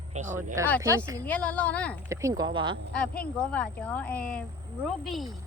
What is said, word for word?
哦，这苹这是列了了呢。这苹果吧？啊，苹果吧，叫诶 ruby。